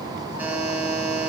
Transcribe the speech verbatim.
(no speech)